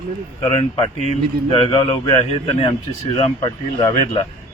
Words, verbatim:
कारण पाटील जळगावला उभे आहेत आणि आमचे श्रीराम पाटील रावेरला